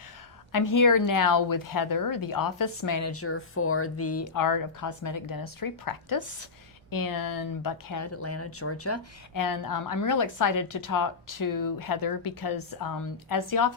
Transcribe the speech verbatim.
I'm here now with Heather, the office manager for the Art of Cosmetic Dentistry practice in Buckhead, Atlanta, Georgia. And um, I'm real excited to talk to Heather because um, as the office